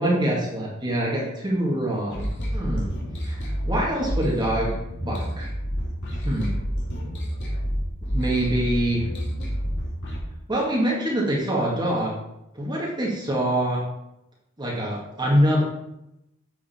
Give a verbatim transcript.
One guess left. Yeah, I got two wrong. Hmm. Why else would a dog bark? Hmm. Maybe... Well, we mentioned that they saw a dog, but what if they saw, like, a another